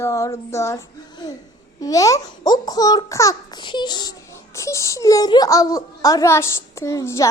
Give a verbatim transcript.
Orada. Ve o korkak kiş, kişileri araştıracağım.